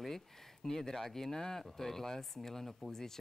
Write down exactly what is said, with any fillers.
Nije Dragina, to je glas Milana Puzića.